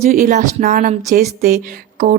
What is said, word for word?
ఇలా స్నానం చేస్తే